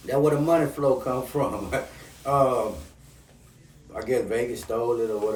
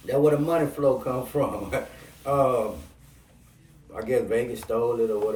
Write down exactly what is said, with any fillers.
That's where the money flow come from. um, I guess Vegas stole it or whatever.